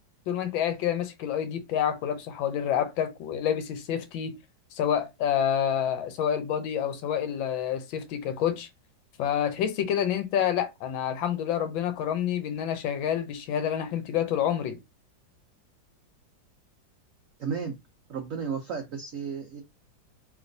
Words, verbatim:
طول ما انت قاعد كده ماسك الاي دي بتاعك ولابسه حوالين رقبتك ولابس السيفتي، سواء آه سواء البادي او سواء ال- السيفتي ككوتش، فتحس كده ان انت لا، انا الحمد لله ربنا كرمني بان انا شغال بالشهاده اللي انا حلمت بيها طول عمري. تمام. ربنا يوفقك. بس